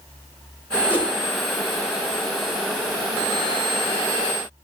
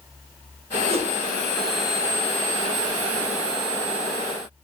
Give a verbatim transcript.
(no speech)